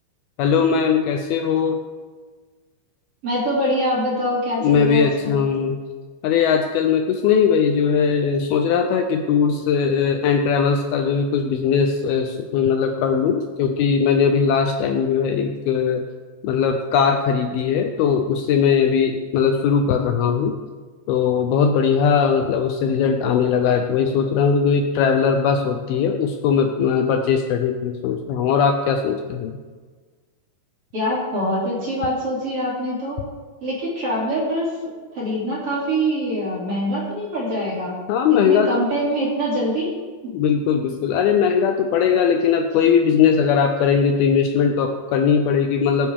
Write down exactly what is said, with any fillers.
Hello ma'am, कैसे हो? मैं तो बढ़िया। आप बताओ क्या चल मैं रहा भी है अच्छा आजकल। हूँ। अरे आजकल मैं कुछ नहीं, वही जो है सोच रहा था कि टूर्स एंड ट्रैवल्स का जो है कुछ बिजनेस मतलब कर लूँ, क्योंकि मैंने अभी लास्ट टाइम जो है एक अ, मतलब कार खरीदी है, तो उससे मैं अभी मतलब शुरू कर रहा हूँ। तो बहुत बढ़िया मतलब उससे रिजल्ट आने लगा है, तो वही सोच रहा हूँ कि जो एक ट्रैवलर बस होती है उसको मैं परचेज करने के लिए सोच रहा हूँ। और आप क्या सोचते हैं? यार बहुत अच्छी बात सोची है आपने तो। लेकिन ट्रैवलर बस खरीदना काफी अ, महंगा तो नहीं पड़ जाएगा? हाँ, इतने महंगा तो कम टाइम में इतना जल्दी? बिल्कुल बिल्कुल। अरे महंगा तो पड़ेगा, लेकिन अब कोई भी बिजनेस अगर आप करेंगे तो इन्वेस्टमेंट तो आपको करनी ही पड़ेगी। मतलब